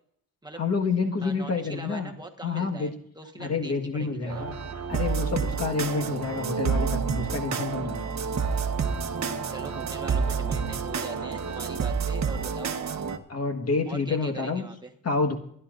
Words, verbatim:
मतलब हम लोग इंडियन कुजीन भी ट्राई नॉनवेज के करेंगे अलावा ना। है ना बहुत कम हाँ हाँ मिलता है, वेज। तो उसके लिए अरे हमें वेज देखनी भी मिल पड़ेगी। जाएगा। अरे वो सब उसका अरेंजमेंट हो जाएगा, होटल वाले का उसका टेंशन करो मत। चलो होटल वालों पे डिपेंडेंट हो जाते हैं तुम्हारी बात पे। और बताओ और डे और थ्री पे क्या मैं क्या बता रहा करेंगे हूँ वहाँ पे? साउथ